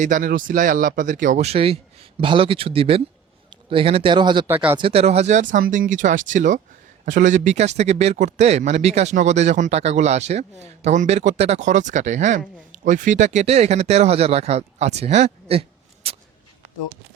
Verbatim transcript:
এই দানের উসিলায় আল্লাহ আপনাদেরকে অবশ্যই ভালো কিছু দিবেন। তো এখানে তেরো হাজার টাকা আছে, তেরো হাজার সামথিং কিছু আসছিল। আসলে যে বিকাশ থেকে বের করতে, মানে বিকাশ নগদে যখন টাকাগুলো আসে তখন বের করতে একটা খরচ কাটে, হ্যাঁ ওই ফিটা কেটে এখানে তেরো হাজার রাখা আছে। হ্যাঁ তো